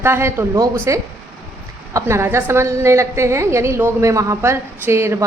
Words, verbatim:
है तो लोग उसे अपना राजा समझने लगते हैं, यानी लोग में वहाँ पर शेर